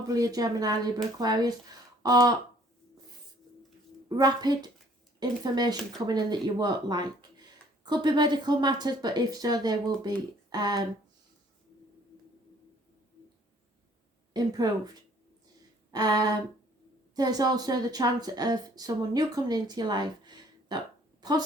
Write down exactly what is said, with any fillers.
Leo, Gemini, Libra, Aquarius, or rapid information coming in that you won't like. Could be medical matters, but if so, they will be um, improved. Um, there's also the chance of someone new coming into your life that possibly